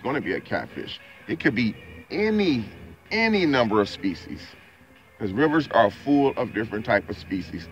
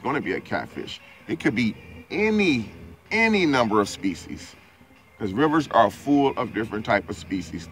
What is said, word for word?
going to be a catfish. It could be any, any number of species, because rivers are full of different type of species.